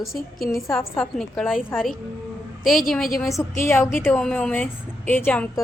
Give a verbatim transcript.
ਤੁਸੀਂ ਕਿੰਨੀ ਸਾਫ਼ ਸਾਫ਼ ਨਿਕਲ ਆਈ ਸਾਰੀ। ਤੇ ਜਿਵੇਂ ਜਿਵੇਂ ਸੁੱਕੀ ਜਾਊਗੀ ਤੇ ਉਵੇਂ ਉਵੇਂ ਇਹ ਚਮਕ